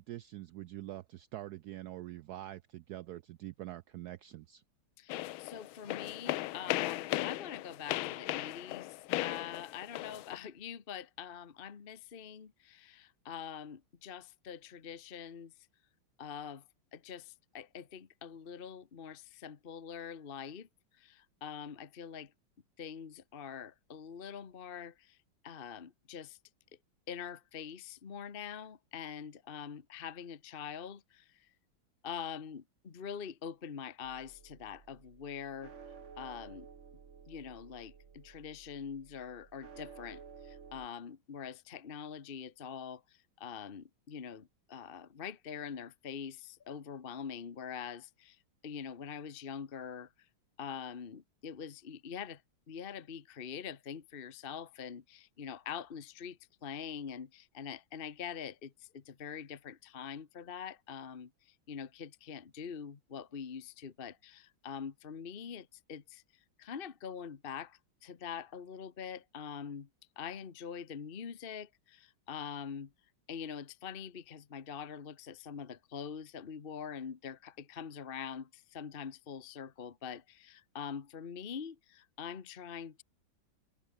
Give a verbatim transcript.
traditions would you love to start again or revive together to deepen our connections? So for me, um, I want to go back to the eighties. Uh, I don't know about you, but um, I'm missing um, just the traditions of just, I, I think, a little more simpler life. Um, I feel like things are a little more um, just in our face more now, and um, having a child um, really opened my eyes to that, of where, um, you know, like traditions are, are different. Um, whereas technology, it's all, um, you know, uh, right there in their face, overwhelming. Whereas, you know, when I was younger, um, it was, you had to you had to be creative, think for yourself, and, you know, out in the streets playing, and, and, I, and I get it. It's, it's a very different time for that. Um, you know, kids can't do what we used to, but, um, for me, it's, it's kind of going back to that a little bit. Um, I enjoy the music. Um, and, you know, it's funny because my daughter looks at some of the clothes that we wore, and there, it comes around sometimes full circle. But, um, for me, I'm trying